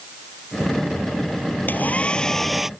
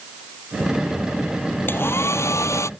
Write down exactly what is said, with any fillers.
(no speech)